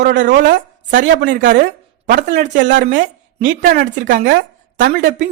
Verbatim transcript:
அவரோட ரோலை சரியா பண்ணிருக்காரு. படத்தில் நடிச்ச எல்லாருமே நீட்டா நடிச்சிருக்காங்க. தமிழ் டப்பிங்